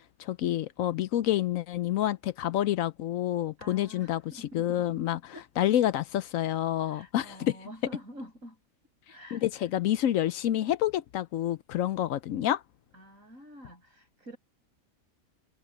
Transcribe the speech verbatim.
저기, 어, 미국에 있는 이모한테 가버리라고 아, 보내준다고 지금 막 난리가 났었어요. 어, 근데 제가 미술 열심히 해보겠다고 그런 거거든요. 아,